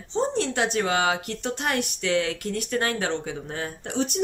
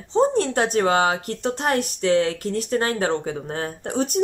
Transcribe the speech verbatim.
本人たちはきっと大して気にしてないんだろうけどね。うち